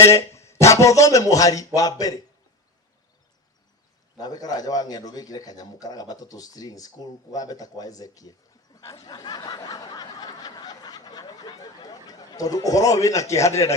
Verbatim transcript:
tapothome muhari wa mbere na wekara ja wangendo wikire kanyamu karaga batoto strings school kugambeta kwa Ezekiel todo uhoro wina kihadire